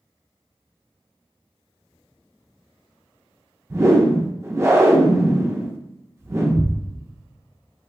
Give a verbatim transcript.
(no speech)